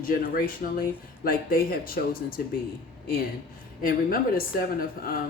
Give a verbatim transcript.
generationally, like they have chosen to be in. And remember the seven of um,